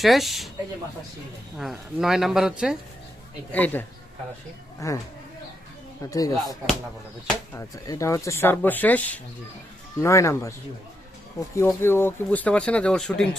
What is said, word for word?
শেষ। হ্যাঁ নয় নাম্বার হচ্ছে এইটা। হ্যাঁ ঠিক আছে। আচ্ছা এটা হচ্ছে সর্বশেষ নয় নাম্বার। ও কি ও কি ও কি বুঝতে পারছে না যে ওর শুটিং